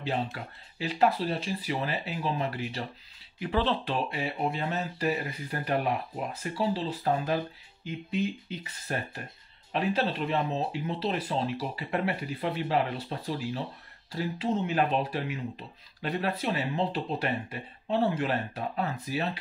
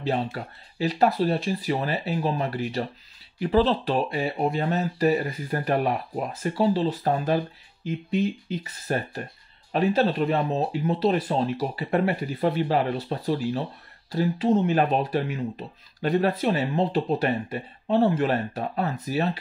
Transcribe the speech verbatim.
bianca e il tasto di accensione è in gomma grigia. Il prodotto è ovviamente resistente all'acqua, secondo lo standard I P X sette. All'interno troviamo il motore sonico che permette di far vibrare lo spazzolino trentunomila volte al minuto. La vibrazione è molto potente, ma non violenta, anzi è anche